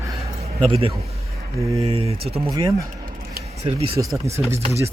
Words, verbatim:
na wydechu. Yy, co to mówiłem? Serwisy, ostatni serwis dwudziesty